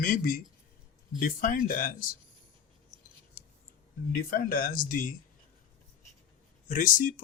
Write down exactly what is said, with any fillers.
may be defined as defined as the reciprocal